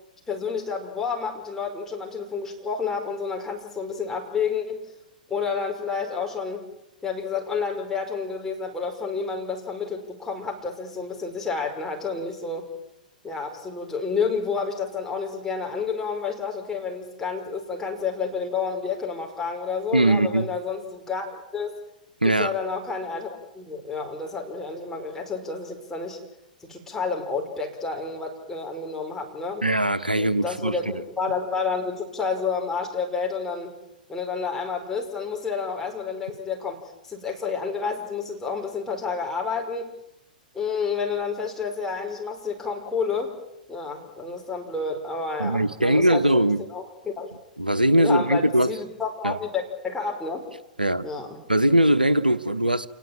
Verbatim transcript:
ich persönlich da beworben habe, mit den Leuten schon am Telefon gesprochen habe und so, dann kannst du es so ein bisschen abwägen. Oder dann vielleicht auch schon, ja, wie gesagt, Online-Bewertungen gelesen habe oder von jemandem das vermittelt bekommen habe, dass ich so ein bisschen Sicherheiten hatte und nicht so, ja, absolut. Und nirgendwo habe ich das dann auch nicht so gerne angenommen, weil ich dachte, okay, wenn es gar nicht ist, dann kannst du ja vielleicht bei den Bauern um die Ecke nochmal fragen oder so. Mhm. Ne? Aber wenn da sonst so gar nichts ist, ist ja. ja dann auch keine Alternative. Ja, und das hat mich eigentlich immer gerettet, dass ich jetzt da nicht so total im Outback da irgendwas äh, angenommen habe. Ne? Ja, kann ich mir gut vorstellen. Das war, das war dann so total so am Arsch der Welt und dann, wenn du dann da einmal bist, dann musst du ja dann auch erstmal, dann denkst du dir, komm, du bist jetzt extra hier angereist, du musst jetzt auch ein bisschen ein paar Tage arbeiten. Und wenn du dann feststellst, ja, eigentlich machst du hier kaum Kohle, ja, dann ist dann blöd. Aber ja, ich denke halt so, auch, ja. was ich mir ja, so denke, du hast, ja. Ab, ne? ja. Ja. Was ich mir so denke, du, du hast